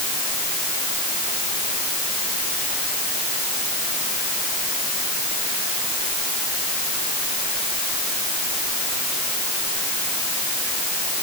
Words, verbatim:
(no speech)